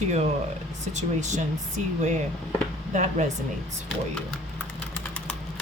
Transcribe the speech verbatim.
to your situation. See where that resonates for you.